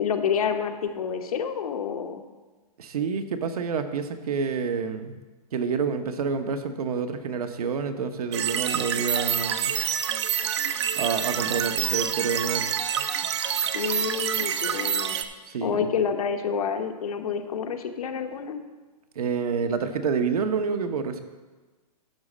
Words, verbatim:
¿Lo quería armar tipo de cero o...? Sí, es que pasa que las piezas que, que le quiero empezar a comprar son como de otra generación, entonces de lleno me obliga a, a comprar un P C entero de nuevo. Mm, Hoy que Sí. lata eso igual y no podéis como reciclar alguna. Eh, la tarjeta de video es lo único que puedo recibir.